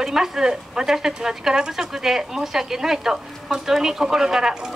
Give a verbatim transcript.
おります。私たちの力不足で申し訳ないと本当に心から思います。